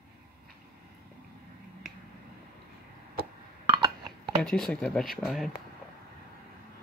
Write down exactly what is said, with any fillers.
Yeah, it tastes like that vegetable I had.